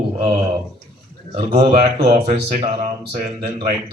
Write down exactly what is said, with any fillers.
uh, go back to office, sit aram se, and then write